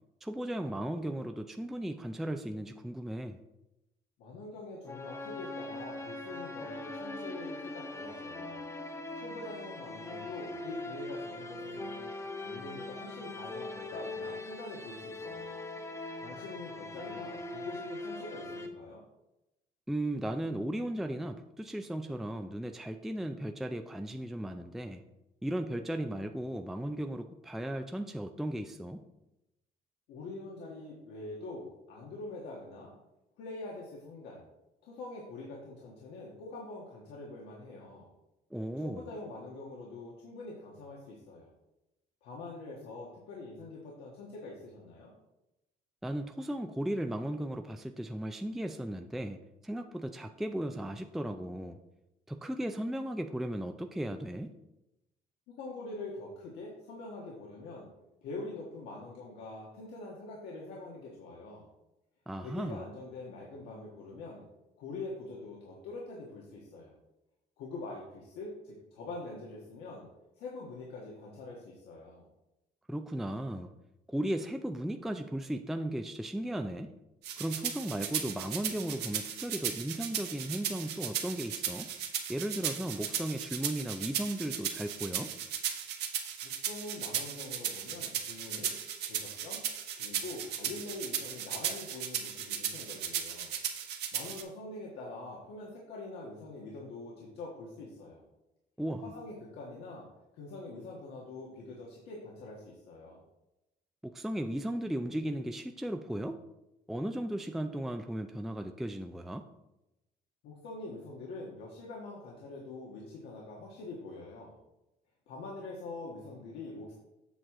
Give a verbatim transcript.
초보자용 망원경으로도 충분히 관찰할 수 있는지 궁금해. 만원경의 종류가 크게 있다가 목숨이 거의 천체의 크기가 달라져요. 초보자용 망원경도 이 부위가 적응돼서 일반보다 훨씬 다양한 색깔이나 색감을 볼 수 있어요. 관심 있는 별자리나 보고 싶은 천체가 있으신가요? 음, 나는 오리온 자리나 북두칠성처럼 눈에 잘 띄는 별자리에 관심이 좀 많은데, 이런 별자리 말고 망원경으로 꼭 봐야 할 천체 어떤 게 있어? 오리온 자리 외에도 안드로메다 은하, 플레이아데스 성단, 토성의 고리 같은 천체는 꼭 한번 관찰해 볼 만해요. 오, 초보자용 만원경으로도 충분히 감상할 수 있어요. 밤하늘에서 특별히 인상 깊었던 천체가 있으셨나요? 나는 토성 고리를 망원경으로 봤을 때 정말 신기했었는데, 생각보다 작게 보여서 아쉽더라고. 더 크게 선명하게 보려면 어떻게 해야 돼? 토성고리를 더 크게 선명하게 보려면 배율이 높은 만원경과 튼튼한 삼각대를 사용하는 게 좋아요. 대기가 아하. 안정된 맑은 밤을 고르면 고리의 구조도 더 또렷하게 볼 수 있어요. 고급 아이피스, 즉 저반 렌즈를 쓰면 세부 무늬까지 관찰할 수 있어요. 그렇구나. 고리의 세부 무늬까지 볼 수 있다는 게 진짜 신기하네. 그럼 토성 말고도 망원경으로 보면 특별히 더 인상적인 행성 또 어떤 게 있어? 예를 들어서 목성의 줄무늬나 위성들도 잘 보여? 목성은 망원경으로 보면 줄무늬, 대각점, 그리고 어린머리 위성이 나란히 보이는 모습이 인상적이에요. 망원경 성능에 따라 표면 색깔이나 위성의 미동도 직접 볼 수 있어요. 우와, 화성의 극간이나 금성의 위상 변화도 비교적 쉽게 관찰할 수 있어요. 목성의 위성들이 움직이는 게 실제로 보여? 어느 정도 시간 동안 보면 변화가 느껴지는 거야? 목성의 위성들은 몇 시간만 관찰해도 위치 변화가 확실히 보여요. 밤하늘에서 위성들이